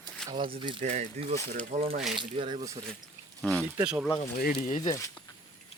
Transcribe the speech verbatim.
আল্লাহ যদি দেয় দুই বছরে ফলন হয় দুই আড়াই বছরে ইত্যা সব লাগাবো এইডি এই যে